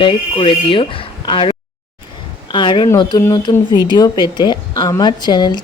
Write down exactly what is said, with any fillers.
Subscribe করে দিও। আর আরও নতুন নতুন ভিডিও পেতে আমার চ্যানেল